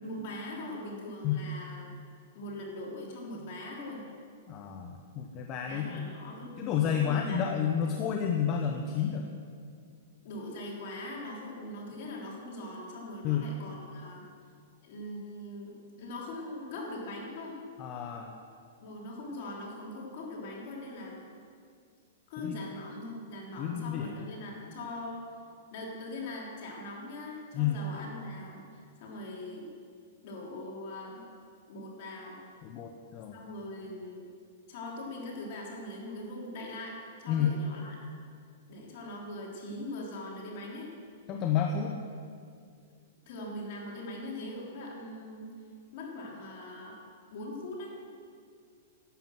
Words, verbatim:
một vá thôi, bình Ừ. thường là một lần đổi cho một vá thôi. À, một cái vá đấy, Vá nhỏ nhỏ chứ thôi, đổ dày quá thì đợi nó sôi lên thì bao giờ nó chín được. đổ dày quá nó không, nó thứ nhất là nó không giòn, xong rồi nó lại Ừ. còn à, ừm, nó không gấp được bánh thôi. À, Ừ, nó không giòn, nó còn không gấp được bánh, cho nên là thế cứ thì dàn mỏng thôi, dàn cứ mỏng xong rồi đầu để. tiên là cho, đầu, đầu tiên là chảo nóng nhá, Ừ. cho dầu ăn vào, xong rồi đổ à, bột vào, Đổ bột rồi. xong rồi cho topping các thứ vào, xong rồi lấy một cái vung đậy lại, Ừ. cho lửa nhỏ lại để cho nó vừa chín vừa giòn được cái bánh ấy. Trong tầm ba phút. Thường mình làm một cái bánh như thế cũng là ừm, mất khoảng uh, bốn phút đấy.